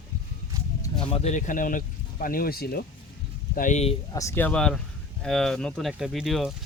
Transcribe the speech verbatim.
আমাদের এখানে অনেক পানি হয়েছিল, তাই আজকে আবার নতুন একটা ভিডিও